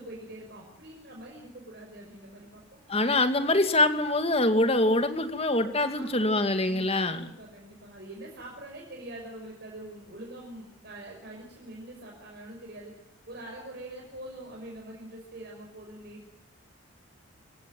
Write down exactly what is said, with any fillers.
போய்க்கிட்டே இருக்கோம். அப்படின்ற மாரி இருக்கக்கூடாது அப்படின்ற மாரி பார்ப்போம். ஆனா, அந்த மாரி சாப்பிடும்போது அது உட உடம்புக்குமே ஒட்டாதுன்னு சொல்லுவாங்க இல்லைங்களா? கண்டிப்பா, கண்டிப்பா. அது என்ன சாப்பிடுறோன்னே தெரியாது அவங்களுக்கு. அது ஒழுங்கா க கடிச்சு மென்னு சாப்பிட்டாங்களான்னு தெரியாது. ஒரு அரை குறையில போதும் அப்படின்ற மாரி இன்ட்ரெஸ்ட்டே இல்லாம போதுமே.